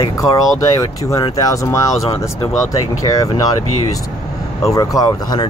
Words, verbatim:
Take a car all day with two hundred thousand miles on it that's been well taken care of and not abused over a car with one hundred